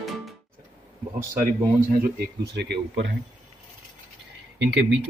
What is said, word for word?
बहुत सारी बोन्स हैं जो एक दूसरे के ऊपर हैं, इनके बीच